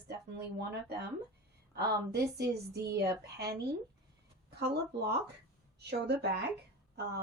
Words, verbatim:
definitely one of them. Um, this is the uh, penny color block shoulder bag. Um,